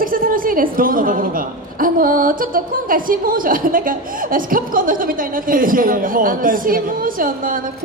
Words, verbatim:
めちゃくちゃ楽しいです。どんなところが？あのー、ちょっと今回新モーションなんか私カプコンの人みたいになってるんですけど、いやいやいやもう大好きだけど、新モーションのあの